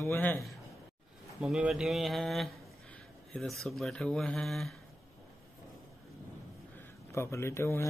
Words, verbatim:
हुए हैं, मम्मी बैठी हुई हैं, इधर सब बैठे हुए हैं, पापा लेटे हुए हैं।